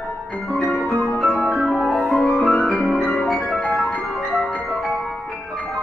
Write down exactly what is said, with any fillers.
(no speech)